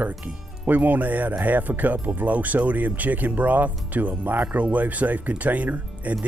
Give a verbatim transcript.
turkey. We want to add a half a cup of low sodium chicken broth to a microwave safe container, and